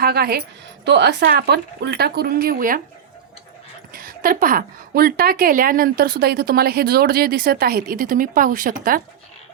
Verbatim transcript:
भाग आहे तो असा आपण उलटा करून घेऊया. तर पहा, उलटा केल्यानंतर सुद्धा इथे तुम्हाला हे जोड जे दिसत आहेत इथे तुम्ही पाहू शकता